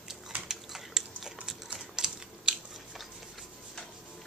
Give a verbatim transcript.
(no speech)